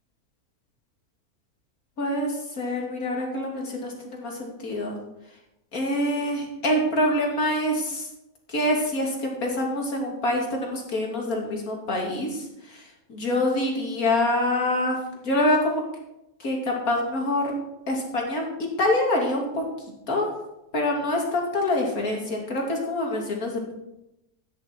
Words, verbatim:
Puede ser, mira, ahora que lo mencionas tiene más sentido. Eh, el problema es que si es que empezamos en un país, tenemos que irnos del mismo país. Yo diría, yo lo veo como que, que capaz mejor España. Italia varía un poquito, pero no es tanta la diferencia. Creo que es como mencionas,